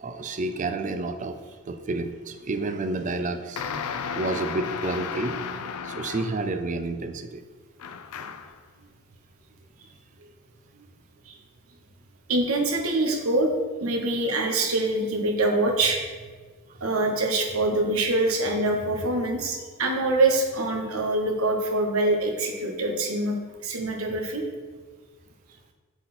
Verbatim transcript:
Uh, she carried a lot of the film, so even when the dialogues was a bit clunky, so she had a real intensity. Intensity is good. Maybe I'll still give it a watch, uh, just for the visuals and the performance. I'm always on a lookout for well executed cinema- cinematography.